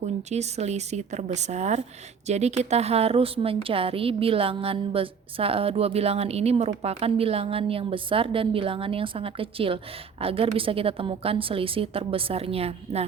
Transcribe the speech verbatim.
kunci selisih terbesar. Jadi kita harus mencari bilangan besar, dua bilangan ini merupakan bilangan yang besar dan bilangan yang sangat kecil agar bisa kita temukan selisih terbesarnya. Nah,